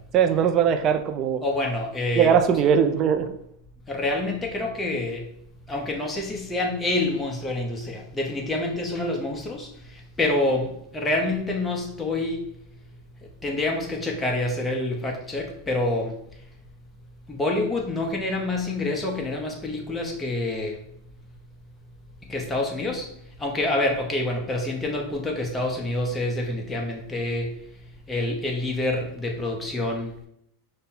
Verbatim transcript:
¿Sabes? No nos van a dejar como o bueno, eh, llegar a su nivel. Realmente creo que, aunque no sé si sean el monstruo de la industria, definitivamente es uno de los monstruos, pero realmente no estoy... Tendríamos que checar y hacer el fact check, pero Bollywood no genera más ingreso, genera más películas que, que Estados Unidos. Aunque, a ver, ok, bueno, pero sí entiendo el punto de que Estados Unidos es definitivamente el, el líder de producción